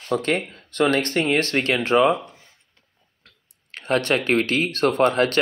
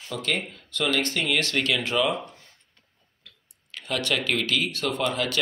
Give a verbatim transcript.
Okay, so next thing is we can draw H activity. So for H